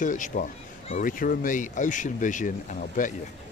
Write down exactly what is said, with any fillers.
search bar, Marika and me, Ocean Vision, and I'll bet you